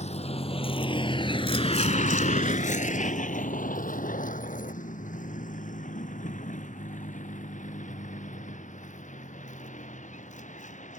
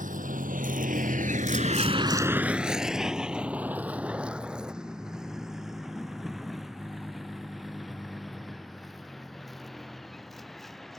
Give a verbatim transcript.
(no speech)